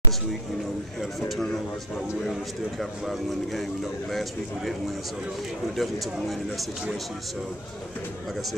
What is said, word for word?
This week, you know, we had a few turnovers, but we were able to still capitalize and win the game. You know, last week we didn't win, so we definitely took a win in that situation. So, like I said,